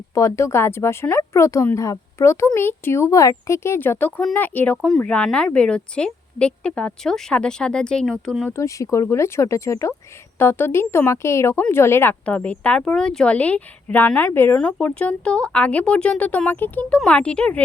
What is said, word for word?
পদ্ম গাছ বসানোর প্রথম ধাপ। প্রথমেই টিউবার থেকে যতক্ষণ না এরকম রানার বেরোচ্ছে, দেখতে পাচ্ছ সাদা সাদা যেই নতুন নতুন শিকড়গুলো ছোট ছোট, ততদিন তোমাকে এরকম জলে রাখতে হবে। তারপরে জলে রানার বেরোনো পর্যন্ত আগে পর্যন্ত তোমাকে কিন্তু মাটিটা